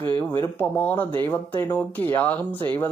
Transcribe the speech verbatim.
விருப்பமான தெய்வத்தை நோக்கி யாகம் செய்வது